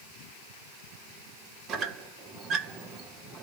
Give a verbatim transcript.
(no speech)